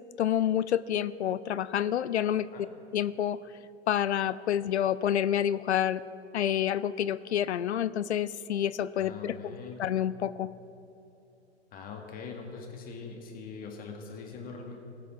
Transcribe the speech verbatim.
tomo mucho tiempo trabajando, ya no me queda tiempo para, pues, yo ponerme a dibujar, eh, algo que yo quiera, ¿no? Entonces, sí, eso puede Ah, okey. perjudicarme un poco. Ah, okey. No, pues, es que sí sí, o sea, lo que estás diciendo realmente